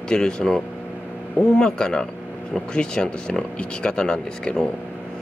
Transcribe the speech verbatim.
ってるその大まかなそのクリスチャンとしての生き方なんですけど、